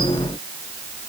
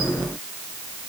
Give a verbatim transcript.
(no speech)